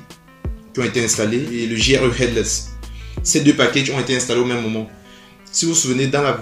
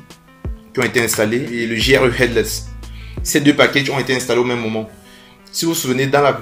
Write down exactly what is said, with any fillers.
qui ont été installés et le G R E Headless. Ces deux packages ont été installés au même moment. Si vous vous souvenez, dans la